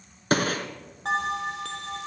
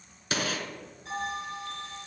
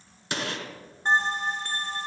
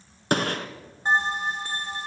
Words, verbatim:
(no speech)